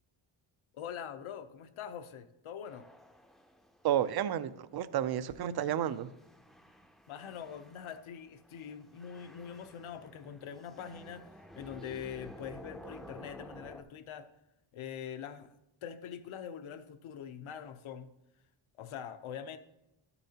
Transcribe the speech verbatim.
Hola, bro, ¿cómo estás, José? ¿Todo bueno? Todo bien, manito. Cuéntame, ¿y eso que me estás llamando? Mano, nada, estoy, estoy muy, muy emocionado porque encontré una página en donde puedes ver por internet de manera gratuita eh, las tres películas de Volver al Futuro y, mano, son, o sea, obviamente.